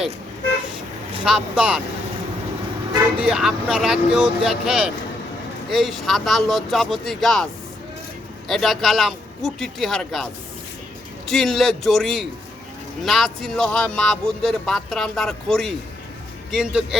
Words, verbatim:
সাবধান, যদি আপনারা কেউ দেখেন এই সাদা লজ্জাপতি গাছ, এটা কালাম কুটি টিহার গাছ। চিনলে জরি, না চিনলে হয় মা বোনদের বাতরান্দার খড়ি। কিন্তু